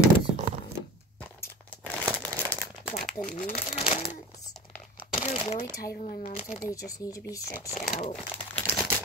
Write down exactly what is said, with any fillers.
Got the knee pads. They're really tight, and my mom said they just need to be stretched out.